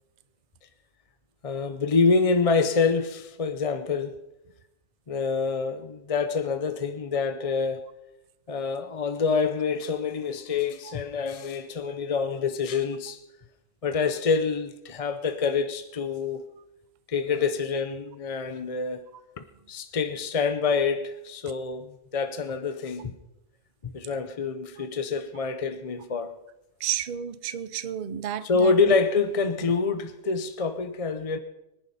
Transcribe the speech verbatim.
Uh, believing in myself, for example, uh, that's another thing that uh, uh, although I've made so many mistakes and I've made so many wrong decisions, but I still have the courage to take a decision and uh, stick stand by it. So that's another thing which my fu- future self might help me for. True, true, true. That So would that you like to conclude this topic as we are?